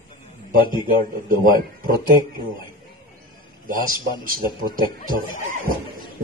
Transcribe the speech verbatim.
bodyguard of the wife. Protect your wife. The husband is the protector.